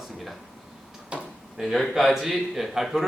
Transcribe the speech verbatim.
습니다. 네, 여기까지 예, 발표를